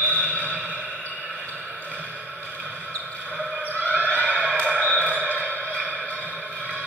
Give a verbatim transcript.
(no speech)